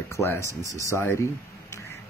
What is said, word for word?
class in society.